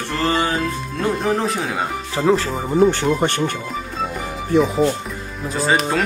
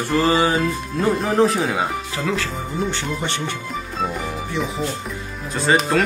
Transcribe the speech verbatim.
说农农农行的嘛？是农行，什么农行和行销哦，比较好。就是冬。